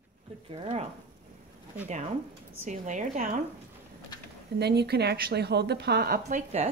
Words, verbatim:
Good girl. Lay down. So you lay her down, and then you can actually hold the paw up like this.